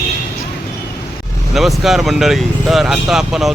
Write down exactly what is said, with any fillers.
नमस्कार मंडळी, तर आता आपण